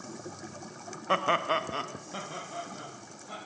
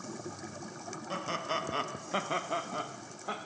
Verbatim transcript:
Ha ha ha ha ha ha ha!